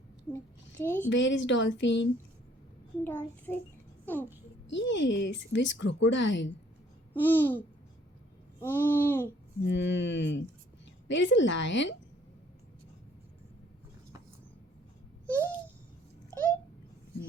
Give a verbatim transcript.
Where is dolphin? Dolphin. Yes. Where is crocodile? Mm. Mm. Hmm. Where is a lion?